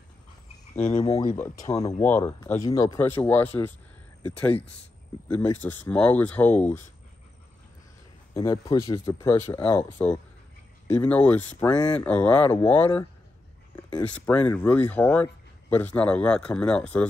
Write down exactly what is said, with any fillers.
and it won't leave a ton of water. As you know, pressure washers, it takes, it makes the smallest holes, and that pushes the pressure out. So even though it's spraying a lot of water, it's spraying it really hard, but it's not a lot coming out. So